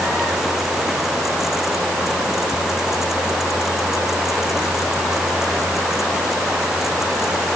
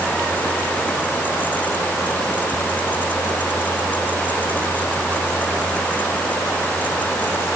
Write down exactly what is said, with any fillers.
(no speech)